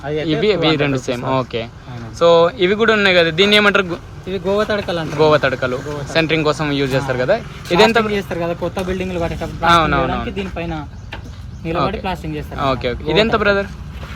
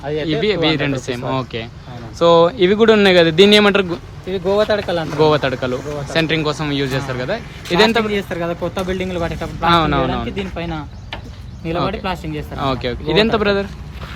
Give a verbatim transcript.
ఇవి ఇవి రెండు సేమ్. ఓకే, సో ఇవి కూడా ఉన్నాయి కదా, దీన్ని ఏమంటారు? ఇవి గోవా తడకలు. గోవా తడకలు సెంటరింగ్ కోసం యూజ్ చేస్తారు కదా. ఇదెంత చేస్తారు కదా కొత్త బిల్డింగ్లు కట్టేటప్పుడు, దీనిపైన నిలబడి ప్లాస్టింగ్ చేస్తారు. ఓకే ఓకే, ఇదెంత బ్రదర్?